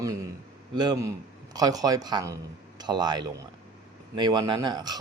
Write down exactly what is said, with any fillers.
มันเริ่มค่อยๆพังทลายลงอ่ะในวันนั้นอ่ะ